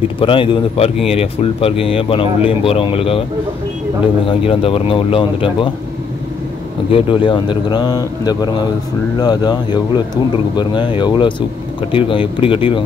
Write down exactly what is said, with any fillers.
வீட்டு போகிறேன். இது வந்து parking area, full parking area. இப்போ நான் உள்ளேயும் போகிறேன் உங்களுக்காக. உள்ளே போய் காமிக்கிறேன். இந்த பாருங்க உள்ளே வந்துட்டேன். இப்போ கேட்டு வழியாக வந்திருக்குறோம். இந்த பாருங்கள் ஃபுல்லாக அதான் எவ்வளோ தூண் இருக்குது பாருங்கள், எவ்வளோ சூப் கட்டியிருக்காங்க, எப்படி கட்டியிருக்காங்க.